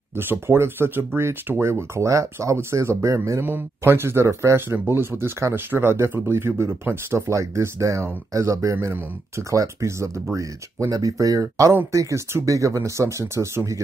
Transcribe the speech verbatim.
The support of such a bridge to where it would collapse, I would say, is a bare minimum. Punches that are faster than bullets with this kind of strength, I definitely believe he'll be able to punch stuff like this down as a bare minimum to collapse pieces of the bridge. Wouldn't that be fair? I don't think it's too big of an assumption to assume he can